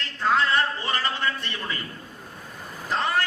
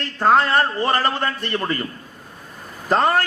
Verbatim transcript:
தாயால் ஓரளவுதான் செய்ய முடியும். தாய்